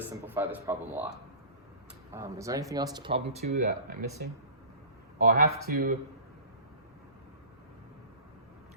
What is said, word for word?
simplify this problem a lot. Um, is there anything else to problem two that I'm missing? Oh, I have to